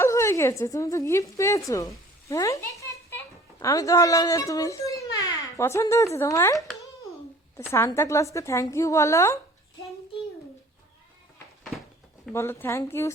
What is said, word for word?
হয়ে গেছে, তুমি তো গিফট পেয়েছো। হ্যাঁ আমি তো ভাবলাম যে তুমি পছন্দ হয়েছে তোমার। তো সান্তা ক্লজকে থ্যাংক ইউ বলো, বলো থ্যাংক ইউ।